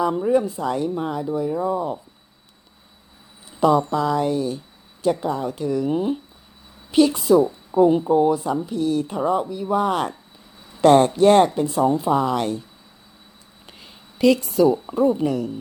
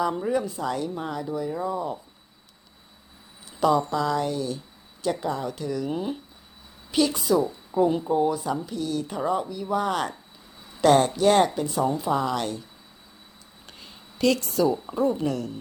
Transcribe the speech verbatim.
ความเลื่อมใสมาโดยรอบต่อไปจะกล่าวถึงภิกษุกรุงโกสัมพีทะเลาะวิวาทแตกแยกเป็นสองฝ่ายภิกษุรูปหนึ่ง